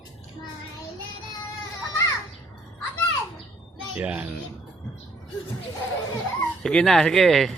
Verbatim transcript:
Yan. Sige na, sige.